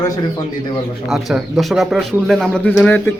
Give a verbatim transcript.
সরাসরি ফোন দিতে পারবো। আচ্ছা দর্শক আপনারা শুনলেন, আমরা দুইজনের